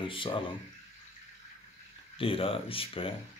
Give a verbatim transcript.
Salon. Lira üç B.